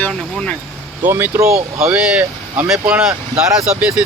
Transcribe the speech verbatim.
તો મિત્રો હવે અમે પણ ધારાસભ્ય શ્રી